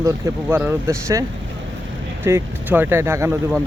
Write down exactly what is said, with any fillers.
সুন্দর খেপু পাড়ার উদ্দেশ্যে ঠিক ছয়টায় ঢাকা নদী বন্দর